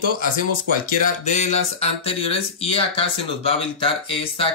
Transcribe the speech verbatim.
Hacemos cualquiera de las anteriores y acá se nos va a habilitar esta